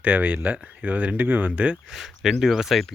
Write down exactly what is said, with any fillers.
தேவையில்லை. இது வந்து ரெண்டுமே வந்து ரெண்டு விவசாயத்துக்கு